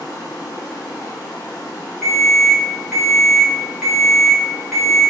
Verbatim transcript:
(no speech)